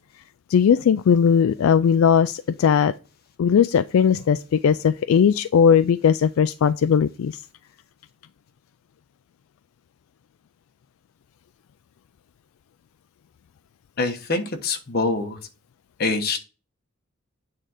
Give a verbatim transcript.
Do you think we lo- uh, we lost that we lose that fearlessness because of age or because of responsibilities? I think it's both. Age